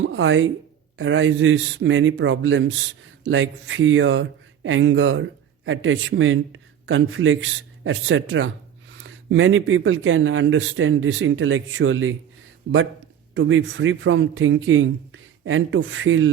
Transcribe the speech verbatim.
I arises many problems like fear, anger, attachment, conflicts, et cetera. Many people can understand this intellectually, but to be free from thinking and to feel